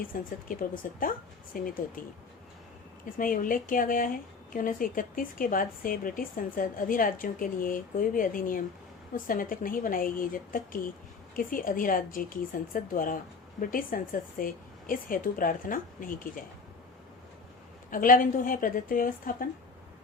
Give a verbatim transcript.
संसद की प्रभुसत्ता सीमित होती है। इसमें ये उल्लेख किया गया है कि उन्नीस सौ इकतीस के बाद से ब्रिटिश संसद अधिराज्यों के लिए कोई भी अधिनियम उस समय तक नहीं बनाएगी जब तक कि किसी अधिराज्य की संसद द्वारा ब्रिटिश संसद से इस हेतु प्रार्थना नहीं की जाए। अगला बिंदु है प्रदत्त व्यवस्थापन।